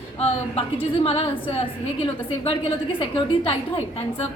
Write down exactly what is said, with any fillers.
बाकीचे जे मला हे केलं होतं, सेफगार्ड केलं होतं की सिक्युरिटी टाईट राहील, त्यांचं